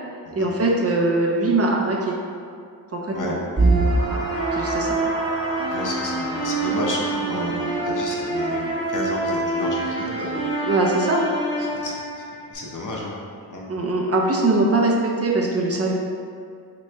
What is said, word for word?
et en fait, heu, lui m'a arnaquée, concrètement. Ouais. C'est c'est ça. Ouais, c'est c'est c'est dommage, surtout quand, comme tu as dit, ça fait quinze ans que vous êtes plus ensemble heu Bah, c'est ça. c'est c'est c'est c'est dommage, hein. Mmh. Mmh mh. En plus, ils nous ont pas respectés parce que le seul